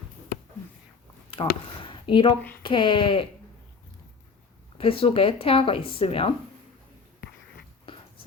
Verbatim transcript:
그러니까 이렇게 뱃속에 태아가 있으면